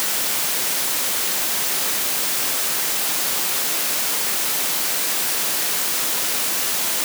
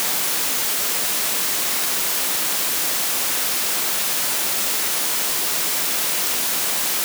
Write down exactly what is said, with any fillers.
(no speech)